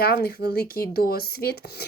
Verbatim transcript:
явних великий досвід.